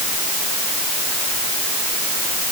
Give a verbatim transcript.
(no speech)